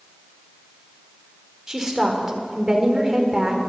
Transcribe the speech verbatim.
She stopped, and bending her head back,